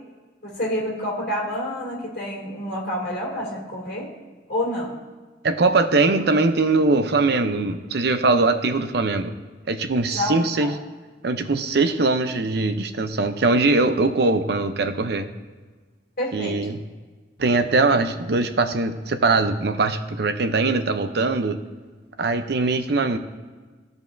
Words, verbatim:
Seria no Copacabana, que tem um local melhor pra gente correr, ou não? A Copa tem, também tem no Flamengo. Vocês já falaram do Aterro do Flamengo. É tipo uns cinco, seis. É um tipo uns seis quilômetros de, de extensão, que é onde eu, eu corro quando eu quero correr. Perfeito. E tem até umas, dois espacinhos separados, uma parte pra quem tá indo e tá voltando. Aí tem meio que uma.